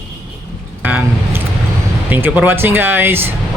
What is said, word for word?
And thank you for watching guys.